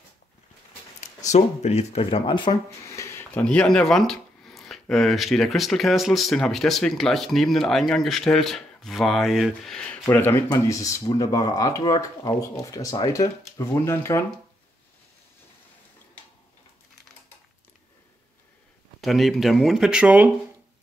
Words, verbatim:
So, bin ich jetzt gleich wieder am Anfang. Dann hier an der Wand äh, steht der Crystal Castles. Den habe ich deswegen gleich neben den Eingang gestellt, weil, oder damit man dieses wunderbare Artwork auch auf der Seite bewundern kann. Daneben der Moon Patrol.